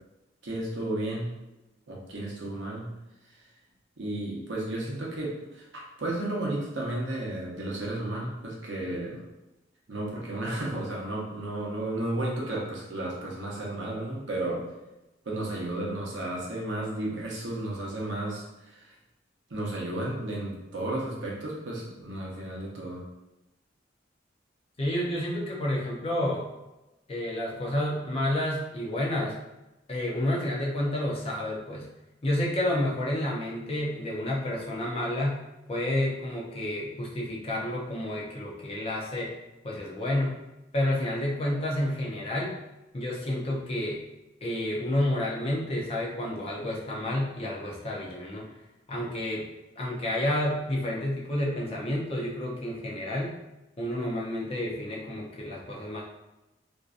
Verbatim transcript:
quién estuvo bien o quién estuvo mal. Y pues yo siento que puede ser lo bonito también de, de los seres humanos, pues que no porque una, o sea, no, no, no, no es bonito que las, pers- las personas sean malas, ¿no? Pero pues nos ayuda, nos hace más diversos, nos hace más, nos ayuda en, en todos los aspectos, pues no, al final de todo. Sí, yo, yo siento que, por ejemplo, eh, las cosas malas y buenas, eh, uno al final de cuentas lo sabe, pues. Yo sé que a lo mejor en la mente de una persona mala puede como que justificarlo como de que lo que él hace pues es bueno, pero al final de cuentas en general yo siento que eh, uno moralmente sabe cuando algo está mal y algo está bien, ¿no? Aunque, aunque haya diferentes tipos de pensamientos, yo creo que en general uno normalmente define como que las cosas más